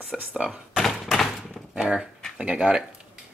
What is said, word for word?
fix this though. There, I think I got it.